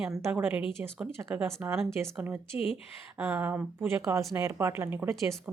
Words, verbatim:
అంతా కూడా రెడీ చేసుకొని చక్కగా స్నానం చేసుకొని వచ్చి పూజకు కావాల్సిన ఏర్పాట్లన్నీ కూడా చేసుకున్నాను.